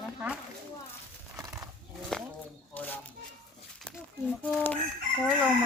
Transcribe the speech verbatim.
นะคะโอ้โหโคดำกินโคโคลง